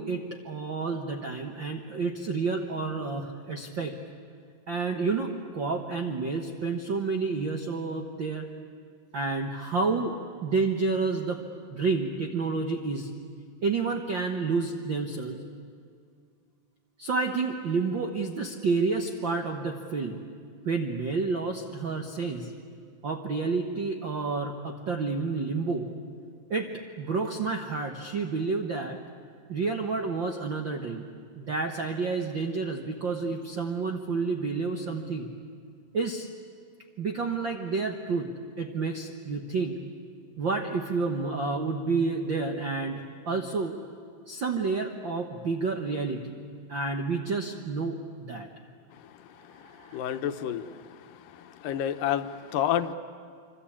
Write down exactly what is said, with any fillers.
it all the time, and it's real or uh, it's fake. And you know, Cobb and Mel spent so many years up there, and how dangerous the dream technology is. Anyone can lose themselves. So I think Limbo is the scariest part of the film. When Mel lost her sense of reality or after leaving Limbo, it broke my heart. She believed that real world was another dream. That idea is dangerous because if someone fully believes something is become like their truth, it makes you think, what if you uh, would be there, and also some layer of bigger reality, and we just know that. Wonderful. And I, I've thought